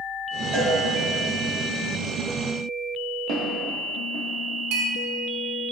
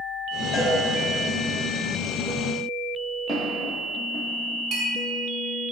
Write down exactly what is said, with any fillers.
(no speech)